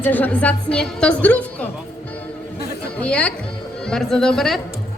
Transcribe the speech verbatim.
zacnie to zdrówko. Jak? Bardzo dobre.